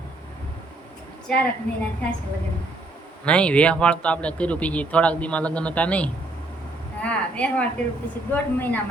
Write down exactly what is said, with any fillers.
ચારક મહિના થશે લગ્ન નહીં વ્યવહાર તો આપણે કર્યું પછી થોડાક દીમાં લગ્ન હતા નહીં હા વ્યવહાર કર્યું પછી દોઢ મહિનામાં